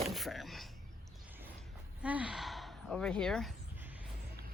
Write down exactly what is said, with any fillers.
Confirm. Over here,